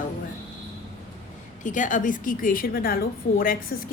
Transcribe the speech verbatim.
हुआ है। ठीक है, अब इसकी इक्वेशन बना लो, फोर एक्स